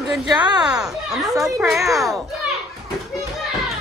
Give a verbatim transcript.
Good job. I'm so proud.